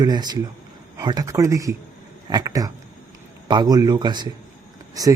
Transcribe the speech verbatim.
চলে আসছিল। হঠাৎ করে দেখি একটা পাগল লোক আসে। সে